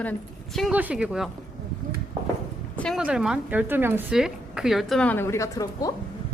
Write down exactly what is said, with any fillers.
오늘은 친구식이고요. 친구들만 열두 명씩 그 열두 명 안에 우리가 들었고